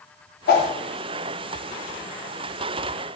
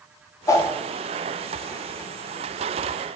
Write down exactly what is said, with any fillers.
(no speech)